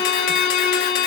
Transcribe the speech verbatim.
(no speech)